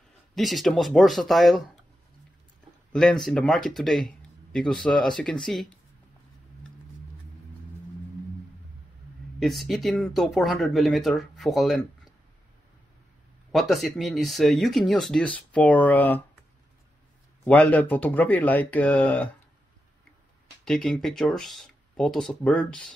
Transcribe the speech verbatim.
This is the most versatile lens in the market today, because uh, as you can see, it's eighteen to four hundred millimeter focal length. What does it mean is uh, you can use this for uh, wildlife photography, like uh, taking pictures, photos of birds,